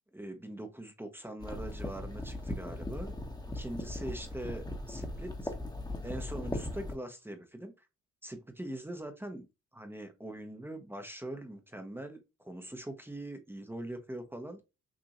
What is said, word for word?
E, bin dokuz yüz doksanlarda civarında çıktı galiba. İkincisi işte Split. En sonuncusu da Glass diye bir film. Split'i izle zaten, hani oyunlu, başrol mükemmel, konusu çok iyi, iyi rol yapıyor falan.